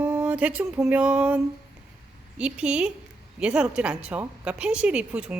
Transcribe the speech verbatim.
어, 대충 보면 잎이 예사롭진 않죠. 그러니까 펜시 리프 종류